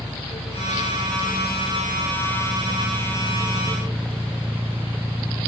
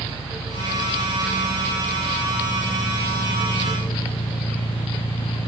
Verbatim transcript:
(no speech)